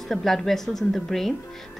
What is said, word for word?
the blood vessels in the brain.